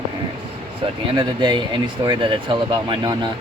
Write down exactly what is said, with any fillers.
Alright, so at the end of the day, any story that I tell about my nonna